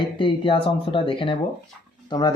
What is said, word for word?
সাহিত্যের ইতিহাস অংশটা দেখে নেব। তোমরা